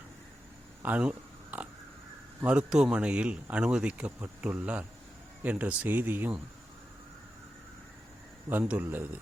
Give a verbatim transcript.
அனு மருத்துவமனையில் அனுமதிக்கப்பட்டுள்ளார் என்ற செய்தியும் வந்துள்ளது.